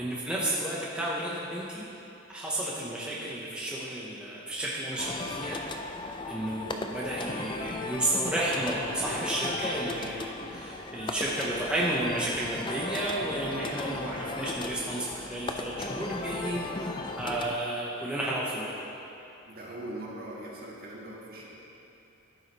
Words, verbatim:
ان في نفس الوقت بتاع ولاده بنتي حصلت المشاكل اللي في الشغل في الشركه اللي انا شغال فيها، انه بدا يصارحنا صاحب الشركه الشركه اللي بتعاني من مشاكل ماديه، وان احنا ما عرفناش نريسبونس خلال ثلاث شهور الجايين كلنا هنقعد في البيت. ده اول مره يحصل الكلام ده في الشركه.